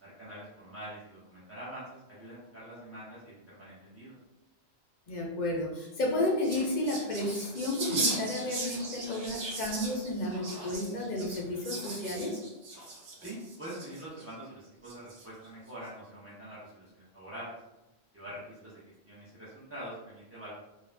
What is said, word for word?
Usar canales formales y documentar avances ayuda a fijar las demandas y evitar malentendidos. De acuerdo. ¿Se puede medir si la presión comunitaria realmente logra cambios en la respuesta de los servicios sociales? Sí, puedes medirlo observando si los tiempos de respuesta mejoran o si aumentan las resoluciones favorables. Llevar registros de gestiones y resultados permite evaluar